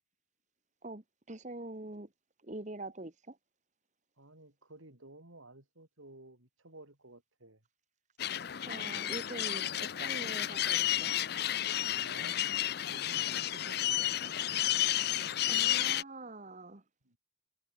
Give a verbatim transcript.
어, 무슨 일이라도 있어? 아니, 글이 너무 안 써져. 미쳐버릴 것 같아. 어, 요즘 어떤 일 하고 있어? 아,